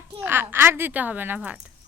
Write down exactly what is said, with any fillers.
আর দিতে হবে না ভাত।